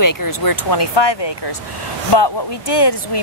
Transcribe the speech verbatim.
acres, we're twenty-five acres. But what we did is we